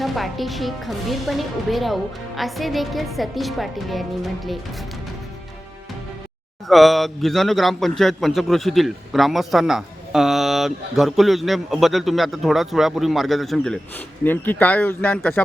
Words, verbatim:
पाठीशी खंबीरपणे उभे राहू असे देखील सतीश पाटील यांनी म्हटले. गिजानो ग्रामपंचायत पंचक्रोशीतील ग्रामस्थांना घरकुल योजनेबद्दल तुम्ही आता थोडाच वेळापूर्वी मार्गदर्शन केले. नेमकी काय योजना आणि कशा